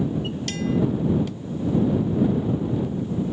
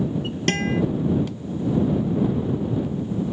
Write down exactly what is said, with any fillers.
(no speech)